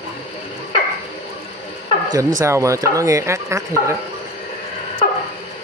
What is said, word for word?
Chỉnh sao mà cho nó nghe ác ác vậy đó.